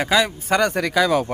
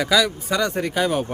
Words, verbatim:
काय सरासरी काय भाव